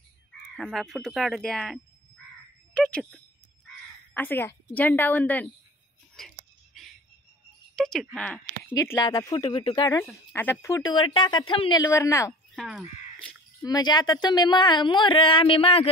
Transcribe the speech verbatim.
थांबा फोटो काढू द्या. टुचुक असं घ्या, झेंडा वंदन. टुचुक हां घेतला. आता फोटो बिटू काढून आता फोटोवर टाका थंबनेलवर नाव. हां म्हणजे आता तुम्ही मा मोर आम्ही माग